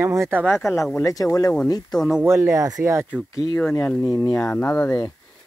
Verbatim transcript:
Esta vaca, la leche huele bonito, no huele así a chuquillo ni a, ni, ni a nada de,